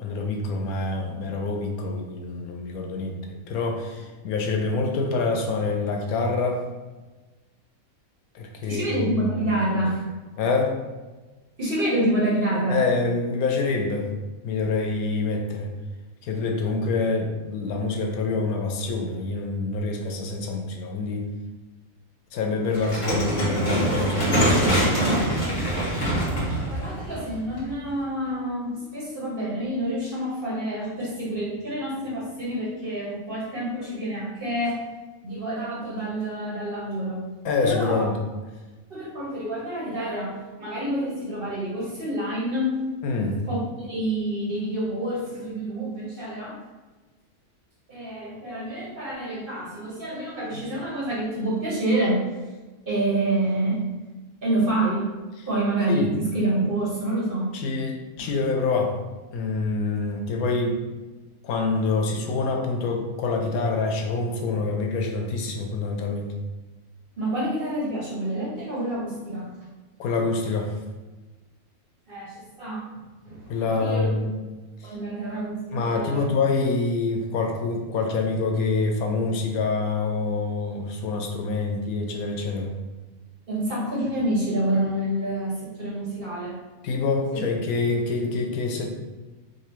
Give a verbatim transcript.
Quando ero piccolo, ma ma ero proprio piccolo, quindi non non mi ricordo niente. Però mi piacerebbe molto imparare a suonare la chitarra Ti ci vedi tipo la perché chitarra? eh? Ti ci vedi tipo la chitarra? Eh, mi piacerebbe, mi dovrei mettere. Che ti ho detto, comunque la musica è proprio una passione, io non, non riesco a stare senza musica, quindi sarebbe bello anche quello poter imparare cose. Tra l'altro sì, non, spesso va bene, noi non riusciamo a fare, a perseguire tutte le nostre passioni perché un po' il tempo ci viene anche divorato dal, dal lavoro. Eh, Però, sicuramente. per quanto riguarda la chitarra, magari potresti trovare dei corsi online Mm, oppure dei, dei videocorsi su YouTube, eccetera, eh, per almeno imparare le basi, così almeno capisci se è una cosa che ti può piacere e, e lo fai. Poi magari sì, ti iscrivi a un corso, non lo so. ci, ci deve provare. Mm, che poi quando si suona appunto con la chitarra esce proprio un suono che a me piace tantissimo fondamentalmente. Ma quale chitarra ti piace? Quella elettrica o quella acustica? Quella acustica, Eh, ci sta. Pure io quella, la chitarra ma acustica. tipo tu hai qualcu- qualche amico che fa musica o suona strumenti, eccetera, eccetera. E un sacco di miei amici lavorano nel settore musicale. Tipo, Sì. cioè che, che, che, che se-